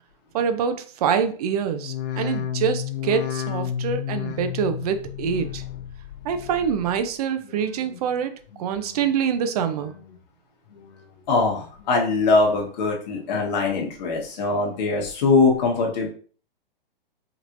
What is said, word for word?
for about five years and it just gets softer and better with age. I find myself reaching for it constantly in the summer. Oh, I love a good uh, line dress. Uh, they are so comfortable